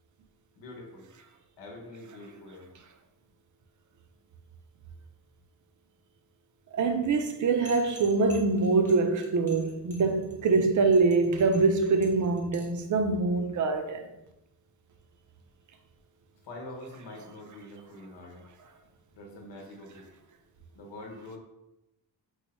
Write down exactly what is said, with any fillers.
Beautiful. Everything is beautiful about it. And we still have so much more to explore. The crystal lake, the whispering mountains, the moon garden. Five hours might not be enough for Narnia. That's the magic of it. The world grows